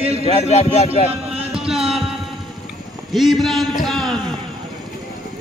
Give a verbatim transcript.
Imran Khan.